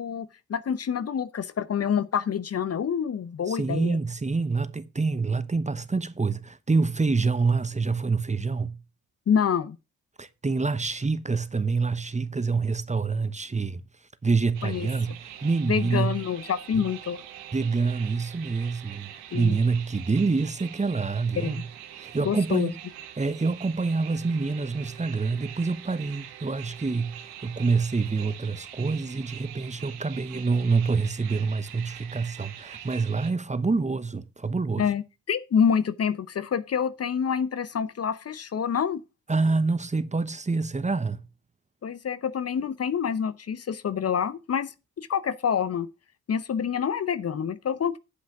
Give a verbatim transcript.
na cantina do Lucas para comer uma parmegiana. Uh, boa ideia. Sim, sim, lá tem, tem- lá tem bastante coisa. Tem o feijão lá, você já foi no feijão? Não, Tem Las Chicas também. Las Chicas é um restaurante vegetariano. conheço. Menina, Vegano, já fui muito. vegano, isso mesmo. Sim, Menina, que delícia que é lá, viu? é Eu acompanho, gostoso. é, eu acompanhava as meninas no Instagram, depois eu parei. Eu acho que eu comecei a ver outras coisas e de repente eu acabei, eu não, não estou recebendo mais notificação. Mas lá é fabuloso, fabuloso. É. Tem muito tempo que você foi? Porque eu tenho a impressão que lá fechou, não? Ah, não sei, pode ser, será? Pois é, que eu também não tenho mais notícias sobre lá, mas de qualquer forma, minha sobrinha não é vegana, muito pelo contrário.